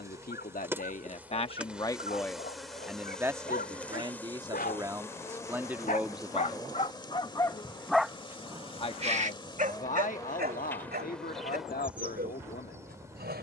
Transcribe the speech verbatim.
the people that day in a fashion right royal, and invested the grandees of the realm in splendid robes of honor. I cried, "By Allah, favored art thou for an old woman?"